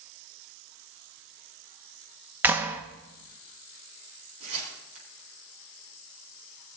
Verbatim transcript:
(no speech)